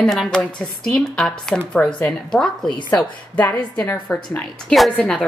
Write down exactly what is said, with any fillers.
And then I'm going to steam up some frozen broccoli. So that is dinner for tonight. Here is another